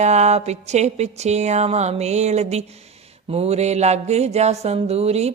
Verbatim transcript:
ਪਿੱਛੇ ਪਿੱਛੇ ਆਵਾਂ ਮੇਲ ਦੀ, ਮੂਰੇ ਲੱਗ ਜਾ ਸੰਦੂਰੀ